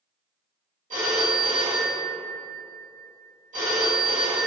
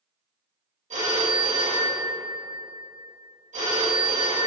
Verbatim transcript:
(no speech)